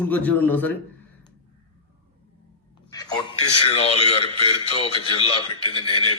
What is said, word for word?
ఒకసారి పొట్టి శ్రీరాములు గారి పేరుతో ఒక జిల్లా పెట్టింది నేనే